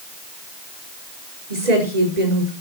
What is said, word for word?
He said he had been with